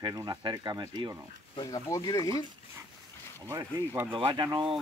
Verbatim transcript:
que en una cerca metido, ¿no? Pero tampoco quieres ir. Hombre, sí, cuando vaya no...